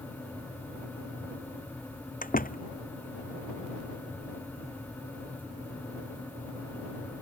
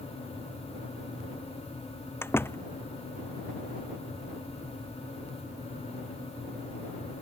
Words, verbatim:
(no speech)